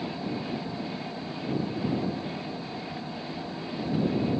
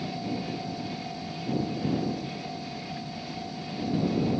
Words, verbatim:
(no speech)